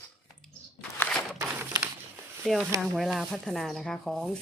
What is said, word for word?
แนวทางหวยลาวพัฒนานะคะของ